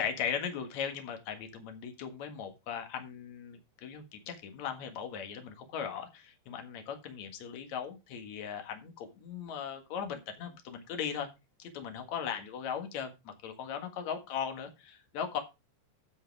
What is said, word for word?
Chạy chạy ra nó gượt theo, nhưng mà tại vì tụi mình đi chung với một, a, anh, kiểu như, kiểu, chắc kiểm lâm hay là bảo vệ gì đó mình không có rõ, nhưng mà anh này có kinh nghiệm xử lý gấu thì, à, ảnh cũng, ơ, rất là bình tĩnh á, tụi mình cứ đi thôi, chứ tụi mình hông có làm gì con gấu hết trơn, mặc dù con gấu nó có gấu con nữa, gấu con